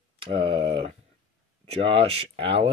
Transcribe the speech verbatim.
Uh, Josh Allen.